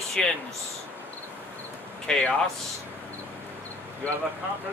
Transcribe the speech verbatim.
Chaos. You have a comp